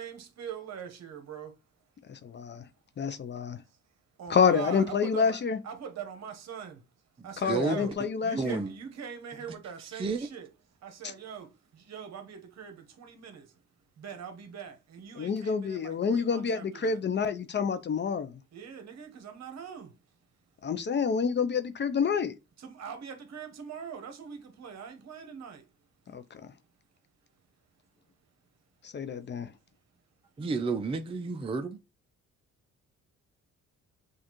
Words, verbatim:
same spill last year, bro. That's a lie. That's a lie. Oh, Carter, God. I didn't play I you last on, year. I put that on my son. I Carter, said, I didn't play you last year. You came in here with that same shit. shit. I said, yo, yo, I'll be at the crib in twenty minutes. Bet I'll be back. And you when you gonna be like when you gonna be at the crib tonight? You talking about tomorrow? Yeah, nigga, cause I'm not home. I'm saying when you gonna be at the crib tonight? I'll be at the crib tomorrow. That's what we could play. I ain't playing tonight. Okay. Say that then. Yeah, little nigga, you heard him.